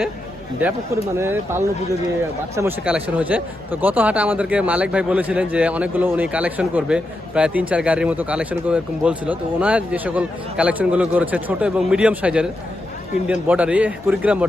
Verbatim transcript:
ব্যাপক পরিমাণে পালন উপযোগী বাচ্চা মহিষের কালেকশন হয়েছে। তো গত হাটে আমাদেরকে মালিক ভাই বলেছিলেন যে অনেকগুলো উনি কালেকশন করবে, প্রায় তিন চার গাড়ির মতো কালেকশন করবে এরকম বলছিল। তো ওনার যে সকল কালেকশনগুলো করেছে ছোট এবং মিডিয়াম সাইজের ইন্ডিয়ান বর্ডারি কুড়ি গ্রাম